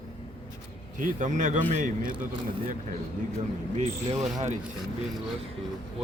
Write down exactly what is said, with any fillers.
જી તમને ગમે એ મેં તો તમને દેખાડ્યું, બી ગમી બે ફ્લેવર સારી છે, બે વસ્તુ